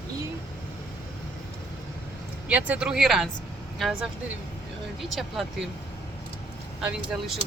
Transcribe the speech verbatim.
І я це другий раз. Завжди Вітя платив, а він залишив